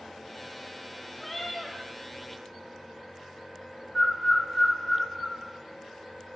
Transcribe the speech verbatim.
(no speech)